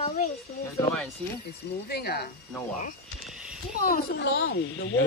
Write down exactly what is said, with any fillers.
Go and see. It's moving, ah? No, ah. Oh, so long. The